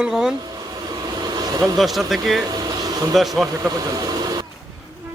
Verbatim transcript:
কখন? সকাল দশটা থেকে সন্ধ্যা সোয়া সাতটা পর্যন্ত।